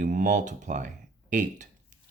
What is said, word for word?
multiply. eight